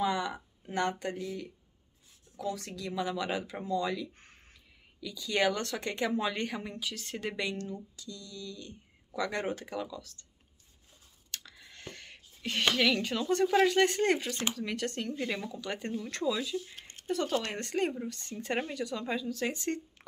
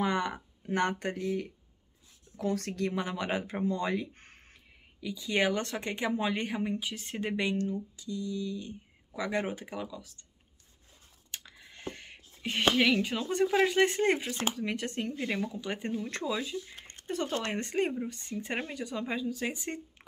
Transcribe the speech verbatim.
a Natalie conseguir uma namorada pra Molly. E que ela só quer que a Molly realmente se dê bem no que... com a garota que ela gosta. Gente, eu não consigo parar de ler esse livro. Simplesmente assim, virei uma completa inútil hoje. Eu só tô lendo esse livro. Sinceramente, eu tô na página duzentos e